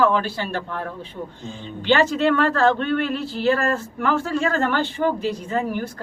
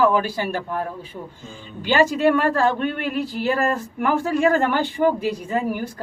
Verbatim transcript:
ऑडिशन د پاره وشو بیا چې د ما ته غوي ویلی چې یره ما ورته یره زما شوق دی چې ځان نیوز